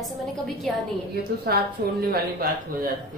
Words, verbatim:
ऐसा मैंने कभी किया नहीं है। ये तो साथ छोड़ने वाली बात हो जाती है।